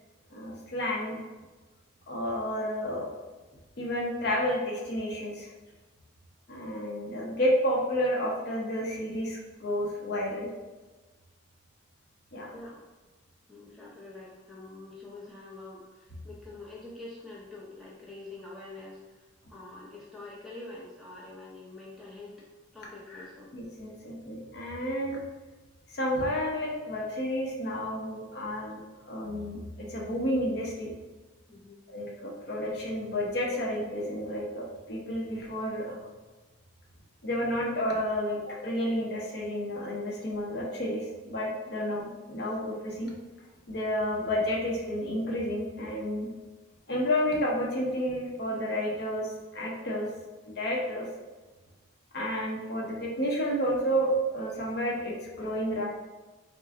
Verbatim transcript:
uh, slang, or uh, even travel destinations, and uh, get popular after the series goes viral. Yeah. Yeah, mm, exactly. Like some shows have uh, become educational too, like raising awareness on historical events or even in mental health topics also. Yes, exactly. And somewhere like web series now are um, it's a booming industry. Hmm. Like uh, production budgets are increasing. Like uh, people before uh, they were not uh, like really interested in uh, investing on web series, but the now now if you see the budget has been increasing, and employment opportunity for the writers, actors, directors, and for the technicians also uh, somewhere it's growing rapidly.